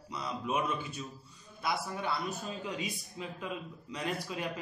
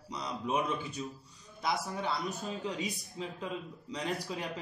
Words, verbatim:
blood रखीचु ता संगे आनुषंगिक risk factor manage करिया